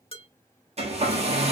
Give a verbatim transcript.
(no speech)